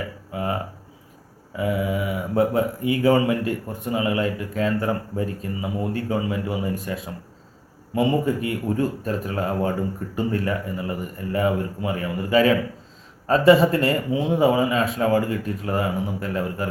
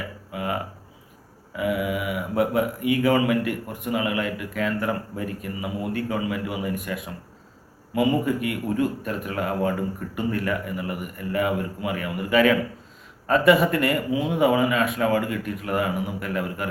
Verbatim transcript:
ഈ ഗവൺമെൻറ് കുറച്ച് നാളുകളായിട്ട് കേന്ദ്രം ഭരിക്കുന്ന മോദി ഗവൺമെൻറ് വന്നതിന് ശേഷം മമ്മൂക്കയ്ക്ക് ഒരു തരത്തിലുള്ള അവാർഡും കിട്ടുന്നില്ല എന്നുള്ളത് എല്ലാവർക്കും അറിയാവുന്ന ഒരു കാര്യമാണ്. അദ്ദേഹത്തിന് മൂന്ന് തവണ നാഷണൽ അവാർഡ് കിട്ടിയിട്ടുള്ളതാണ് നമുക്ക് എല്ലാവർക്കും അറിയാം.